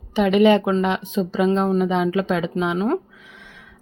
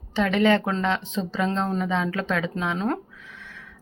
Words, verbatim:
తడి లేకుండా శుభ్రంగా ఉన్న దాంట్లో పెడుతున్నాను.